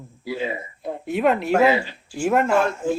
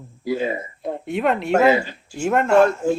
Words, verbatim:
Yeah. Even even even uh,